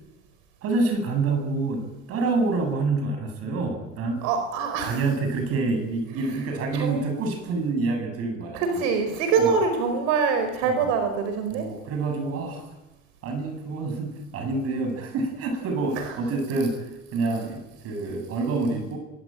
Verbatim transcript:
화장실 간다고 따라오라고 하는 줄 알았어요. 난 어, 자기한테 그렇게 그러니까 자기는 듣고 싶은 이야기 들을 거야. 그치. 시그널을 정말 잘못 알아들으셨네. 그래가지고 아 아니 그건 아닌데요. 뭐 어쨌든 그냥 그 얼버무리고